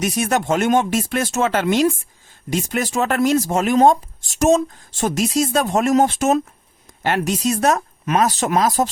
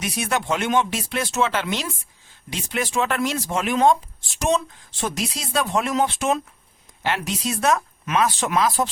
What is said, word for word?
This is the volume of displaced water, means displaced water means volume of stone. So this is the volume of stone and this is the mass mass of